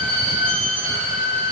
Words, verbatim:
(no speech)